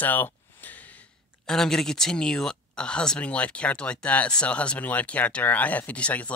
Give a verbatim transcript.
though. And I'm going to continue a husband and wife character like that. So husband and wife character, I have fifty seconds left.